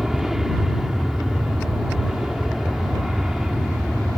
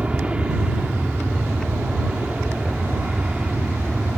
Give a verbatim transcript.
(no speech)